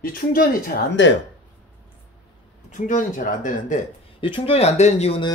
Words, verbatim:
이 충전이 잘 안 돼요. 충전이 잘 안 되는데, 이 충전이 안 되는 이유는